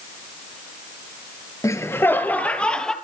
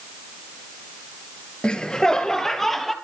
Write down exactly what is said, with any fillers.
(no speech)